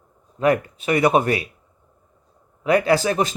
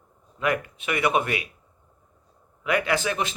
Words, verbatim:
Right. So ఇదొక వే. Right. SA question